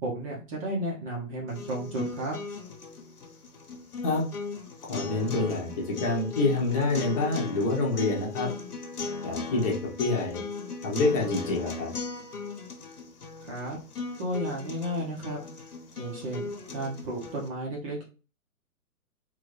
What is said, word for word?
ผมเนี่ยจะได้แนะนำให้มันตรงจุดครับครับขอเน้นตัวอย่างกิจกรรมที่ทำได้ในบ้านหรือว่าโรงเรียนนะครับแบบที่เด็กกับผู้ใหญ่ทำด้วยกันจริงๆนะครับครับตัวอย่างง่ายๆนะครับอย่างเช่นการปลูกต้นไม้เล็ก